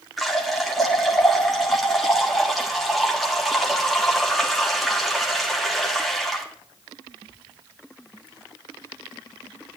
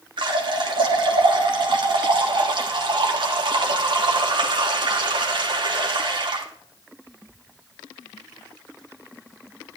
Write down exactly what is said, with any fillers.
(no speech)